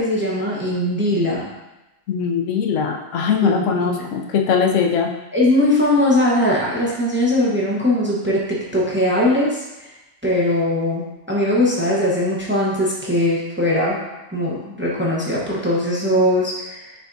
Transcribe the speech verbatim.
se llama Indila. Indila. Ay, no la conozco. ¿Qué tal es ella? Es muy famosa. Las canciones se volvieron como súper tiktokeables, pero a mí me gusta desde hace mucho antes que fuera como reconocida por todos esos